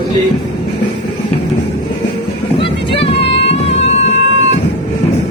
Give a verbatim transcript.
Please.